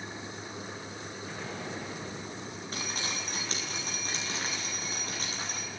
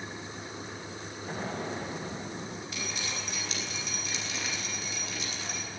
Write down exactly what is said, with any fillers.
(no speech)